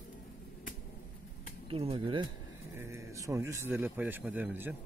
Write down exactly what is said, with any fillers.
Duruma göre e, sonucu sizlerle paylaşmaya devam edeceğim.